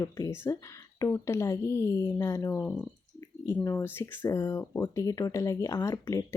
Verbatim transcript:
Rupees. ಟೋಟಲಾಗಿ ನಾನು ಇನ್ನು six ಒಟ್ಟಿಗೆ ಟೋಟಲಾಗಿ ಆರು ಪ್ಲೇಟ್